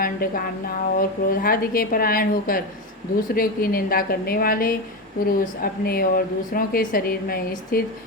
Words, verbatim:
घमंड, कामना और क्रोध आदि के परायण होकर दूसरों की निंदा करने वाले पुरुष अपने और दूसरों के शरीर में स्थित